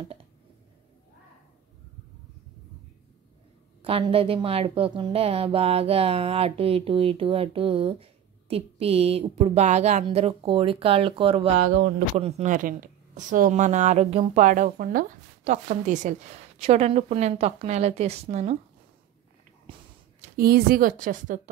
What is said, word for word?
కండది మాడిపోకుండా బాగా అటు ఇటు ఇటు అటు తిప్పి ఇప్పుడు బాగా అందరూ కోడి కాళ్ళ కూర బాగా వండుకుంటున్నారండి. సో మన ఆరోగ్యం పాడవకుండా తొక్కను తీసేయాలి. చూడండి ఇప్పుడు నేను తొక్కను ఎలా తీస్తున్నాను, ఈజీగా వచ్చేస్తుంది.